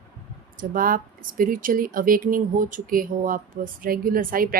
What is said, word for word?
जब आप spiritually awakening हो चुके हो, आप रेगुलर सारी